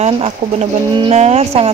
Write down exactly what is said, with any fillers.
Aku benar-benar sangat